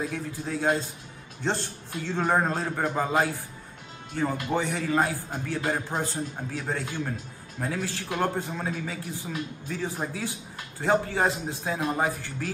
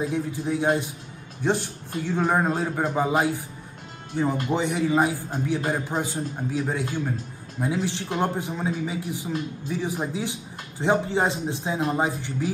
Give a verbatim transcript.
I gave you today, guys, just for you to learn a little bit about life. You know, go ahead in life and be a better person and be a better human. My name is Chico Lopez. I'm going to be making some videos like this to help you guys understand how life should be.